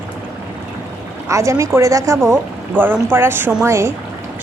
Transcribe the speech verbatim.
আজ আমি করে দেখাবো গরম পড়ার সময়ে